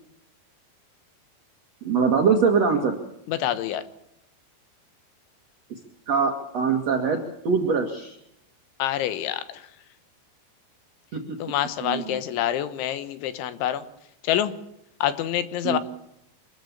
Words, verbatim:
मैं बता दूं इसका फिर आंसर? बता दो यार। इसका आंसर है टूथब्रश। अरे यार तुम आज सवाल कैसे ला रहे हो, मैं ही नहीं पहचान पा रहा हूँ। चलो अब तुमने इतने सवाल